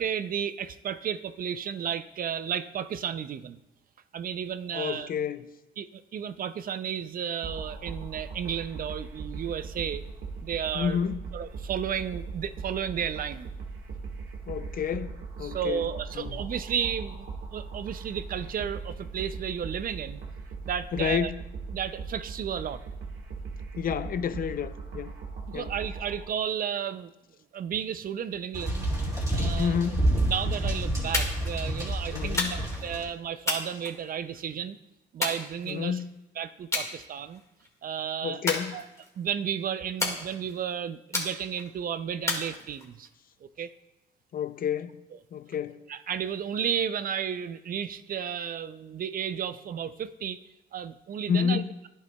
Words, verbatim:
the expatriate population like uh, like Pakistanis even. I mean, even uh, Okay. e- even Pakistanis uh, in uh, England or U S A, they are Mm-hmm. sort of following the, following their line. Okay. Okay. So, so obviously, obviously, the culture of a place where you're living in, that uh, Right. that affects you a lot. Yeah, it definitely does. Yeah. So Yeah. I, I recall um, uh, being a student in England. Uh, Mm-hmm. Now that I look back, uh, you know, I think Mm-hmm. that uh, my father made the right decision by bringing us Mm-hmm. back to Pakistan uh, Okay. when we were in when we were getting into our mid and late teens. Okay, Okay. Okay. and it was only when I reached uh, the age of about fifty, uh, only then I Mm-hmm.